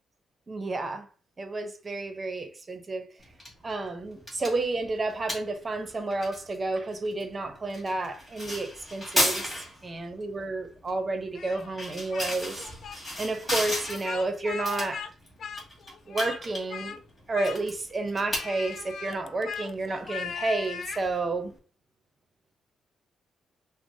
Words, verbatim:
Yeah, it was very, very expensive. Um, so we ended up having to find somewhere else to go because we did not plan that in the expenses, and we were all ready to go home anyways. And of course, you know, if you're not working, or at least in my case, if you're not working, you're not getting paid. So